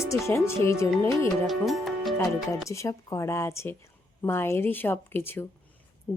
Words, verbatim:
Station, সেই জন্যই এরকম কারুকার্য সব করা আছে, মায়েরই সব কিছু।